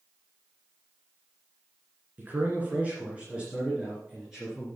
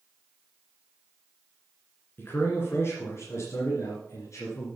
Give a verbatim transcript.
Becurring a fresh horse, I started out in a cheerful